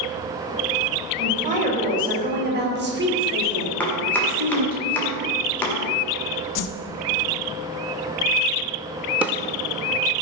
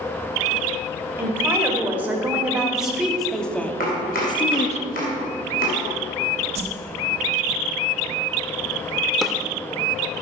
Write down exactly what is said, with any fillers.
And fire bills are going about the streets, they say.